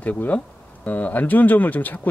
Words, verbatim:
되고요. 어, 안 좋은 점을 좀 찾고